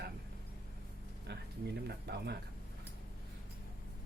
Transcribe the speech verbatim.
อ่ะจะมีน้ำหนักเบามากครับ